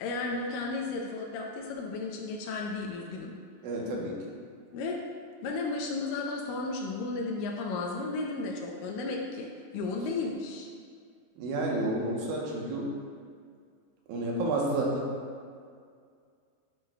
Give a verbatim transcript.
Eğer bunu kendi inisiyatifi alıp yaptıysa da bu benim için geçerli değil, üzgünüm. Evet, tabii ki. Ve ben en başında zaten sormuşum, bunu dedim yapamaz mı? Dedim de çok yoğun. Demek ki yoğun değilmiş. Yani yoğun olsa çünkü onu yapamazdı zaten.